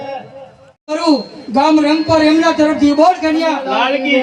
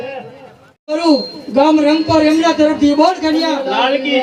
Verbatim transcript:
ગામ રંગપર એમના તરફથી બોલ કર્યા